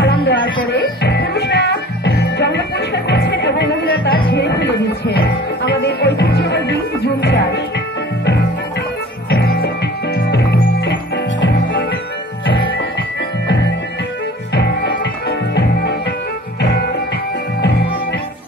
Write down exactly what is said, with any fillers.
সালাম দেওয়ার পরে পুরুষরা জঙ্গল পরিষ্কার করছেন এবং মহিলারা তা ঝেড়ে ফেলে দিচ্ছে। আমাদের ঐতিহ্যবাহী জুম চাষ।